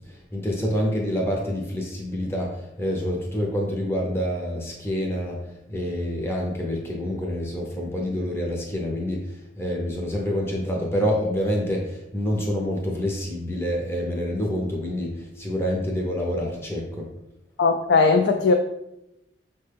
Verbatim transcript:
interessato anche della parte di flessibilità, eh, soprattutto per quanto riguarda schiena e anche perché comunque ne soffro un po' di dolori alla schiena, quindi eh, mi sono sempre concentrato, però ovviamente non sono molto flessibile, eh, me ne rendo conto, quindi sicuramente devo lavorarci, ecco. Ok, infatti io